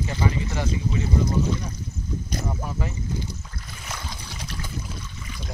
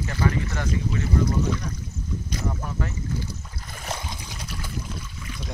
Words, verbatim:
क्या पानी भीतर आसिक वीडियो बनाऊँ ना आपण